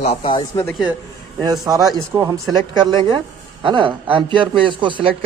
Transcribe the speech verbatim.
आता है इसमें देखिए सारा इसको हम सिलेक्ट कर लेंगे, है ना, एम्पियर में इसको सिलेक्ट